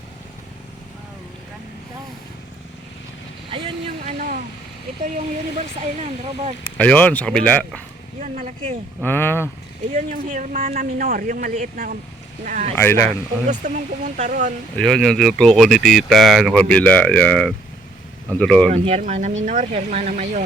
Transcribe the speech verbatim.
Wow, ganda. Ayun yung ano, ito yung Universe Island, Robert. Ayun, sa kabila. Yun, yun malaki. Ah. Ayun yung Hermana Minor, yung maliit na, na island. Kung gusto mong pumunta ron. Ayun, yung tinutuko ni tita, yung kabila. Yan. Ando ron. Yun, Hermana Minor, Hermana Mayor.